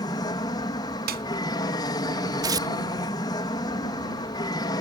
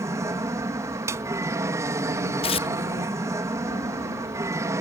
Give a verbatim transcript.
(no speech)